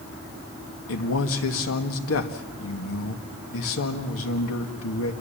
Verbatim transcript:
It was his son's death, you know. His son was under